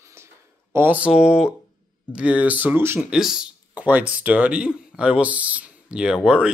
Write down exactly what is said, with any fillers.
Also, the solution is quite sturdy. I was, yeah, worried